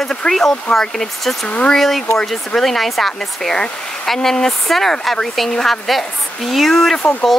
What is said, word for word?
It's a pretty old park and it's just really gorgeous, a really nice atmosphere. And then in the center of everything you have this beautiful gold